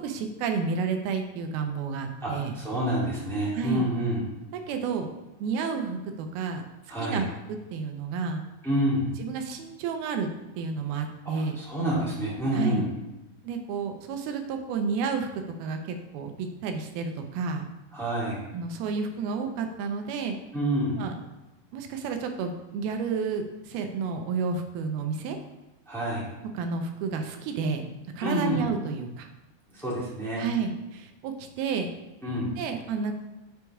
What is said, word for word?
くしっかり見られたいっていう願望があっあ、て、そうなんですね。うんはい。うん。だけど、似合う服とか好きなはい。服っていうのが、うん。自分が身長があるっていうのもあっあ、て、そうなんですね。うんはい。うん。で、こう、そうするとこう似合う服とかが結構ぴったりしてるとか、はい。あの、そういう服が多かったので、うん。まあ、もしかしたらちょっとギャルせのお洋服のお店はい。とかの服が好きで、うんう体に合ん。うというか、そうですね。はい、を着て、うん。で、あんな